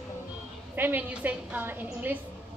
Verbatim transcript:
Same when you say uh, in English,